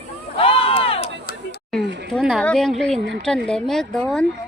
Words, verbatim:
Thôn nào riêng lui nên trần để mét đón